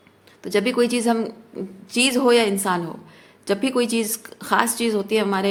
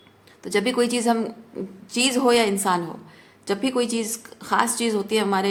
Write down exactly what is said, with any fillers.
तो जब भी कोई चीज़ हम चीज़ हो या इंसान हो, जब भी कोई चीज़ ख़ास चीज़ होती है हमारे